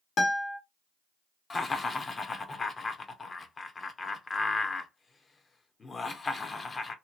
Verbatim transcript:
(no speech)